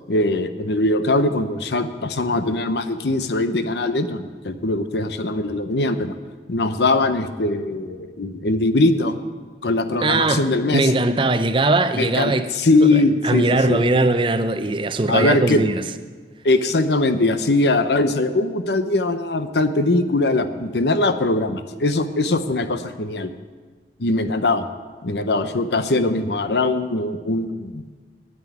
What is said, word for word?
Eh, en el videocable, cuando ya pasamos a tener más de quince, veinte canales dentro, calculo que ustedes allá también lo tenían, pero nos daban este, el librito con la programación ah, del mes. Me encantaba, llegaba, me llegaba y, sí, a sí, mirarlo, sí. a mirarlo, a mirarlo y a subrayar los días. Exactamente, y así agarrar y saber, uh, tal día van a dar tal película, la, tener la programación, eso, eso fue una cosa genial. Y me encantaba, me encantaba. Yo hacía lo mismo, agarraba un, un